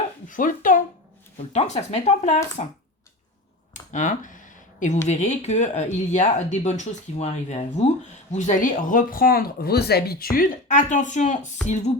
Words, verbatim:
il faut le temps. Il faut le temps que ça se mette en place. Hein? Et vous verrez qu'il euh, y a des bonnes choses qui vont arriver à vous. Vous allez reprendre vos habitudes. Attention, s'il vous plaît.